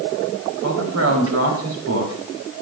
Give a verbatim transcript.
Father Brown dropped his book.